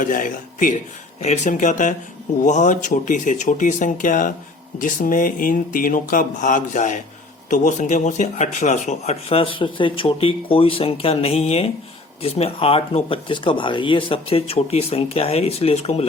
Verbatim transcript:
जाएगा। फिर एलसीएम क्या होता है, वह छोटी से छोटी संख्या जिसमें इन तीनों का भाग जाए, तो वो संख्या कौन सी, अठारह सौ। अठारह सौ से छोटी कोई संख्या नहीं है जिसमें आठ नौ पच्चीस का भाग है, ये सबसे छोटी संख्या है, इसलिए इसको